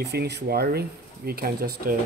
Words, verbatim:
We finish wiring, we can just uh,